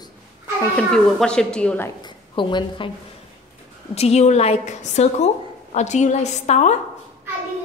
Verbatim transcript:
I'm confused. What shape do you like? Hùng Nguyên Khanh. Do you like circle or do you like star?